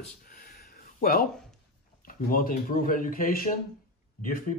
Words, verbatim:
Well, we want to improve education. Give people